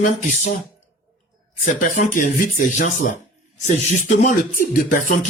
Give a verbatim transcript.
même qui sont ces personnes qui invitent ces gens-là, c'est justement le type de personnes qui